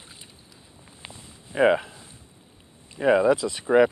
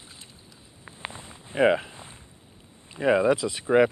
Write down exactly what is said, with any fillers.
Yeah. Yeah, that's a scrappy